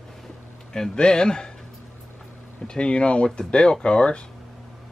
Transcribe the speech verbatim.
And then continuing on with the Dale cars,